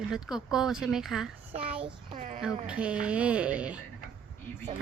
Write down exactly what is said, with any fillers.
รสโกโก้ใช่ไหมคะใช่ค่ะโอเค